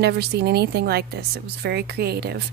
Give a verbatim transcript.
Never seen anything like this. It was very creative.